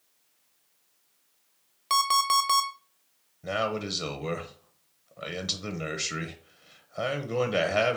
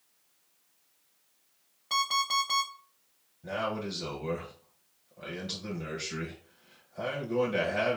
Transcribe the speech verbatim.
Now it is over. I enter the nursery. I am going to have